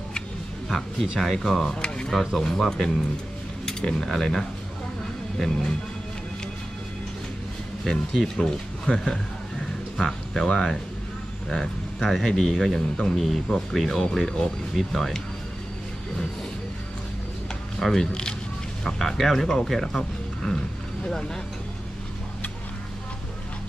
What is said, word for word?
ผักที่ใช้ก็ก็สมว่าเป็นเป็นอะไรนะเป็นเป็นที่ปลูก ผักแต่ว่าถ้าให้ดีก็ยังต้องมีพวกกรีนโอ๊กเรดโอ๊กอีกนิดหน่อยเอาไปผักกาดแก้วนี้ก็โอเคแล้วครับอร่อยมาก